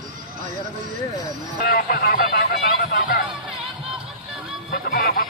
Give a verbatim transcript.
ఇరవై